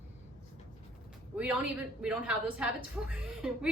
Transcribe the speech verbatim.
We don't even, we don't have those habits for we